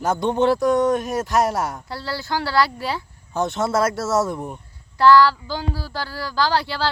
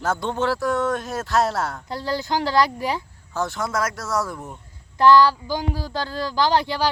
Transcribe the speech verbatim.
না দুপুরে তো হে থাকে না। তাহলে তাহলে সন্ধ্যা রাখ দে। হ্যাঁ সন্ধ্যা রাখতে যাওয়া দেবো। তা বন্ধু তোর বাবা কে